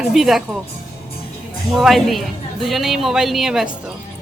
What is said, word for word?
দেখো মোবাইল নিয়ে, দুজনেই মোবাইল নিয়ে ব্যস্ত।